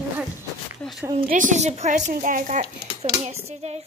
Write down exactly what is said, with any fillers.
This is a present that I got from yesterday.